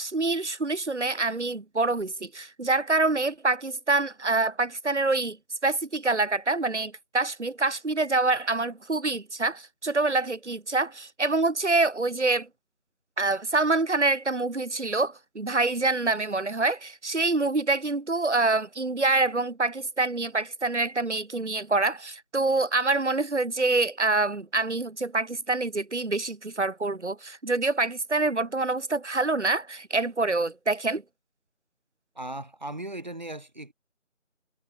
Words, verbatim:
কাশ্মীর শুনে শুনে আমি বড় হয়েছি, যার কারণে পাকিস্তান আহ, পাকিস্তানের ওই স্পেসিফিক এলাকাটা মানে কাশ্মীর কাশ্মীরে যাওয়ার আমার খুবই ইচ্ছা, ছোটবেলা থেকে ইচ্ছা। এবং হচ্ছে ওই যে আহ, সালমান খানের একটা মুভি ছিল ভাইজান নামে মনে হয়, সেই মুভিটা কিন্তু আহ, ইন্ডিয়া এবং পাকিস্তান নিয়ে, পাকিস্তানের একটা মেয়েকে নিয়ে করা। তো আমার মনে হয় যে আম, আমি হচ্ছে পাকিস্তানে যেতেই বেশি প্রিফার করব, যদিও পাকিস্তানের বর্তমান অবস্থা ভালো না, এরপরেও দেখেন। আহ আমিও এটা নিয়ে আস-